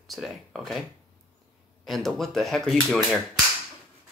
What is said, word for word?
today, okay? And the what the heck are you doing here?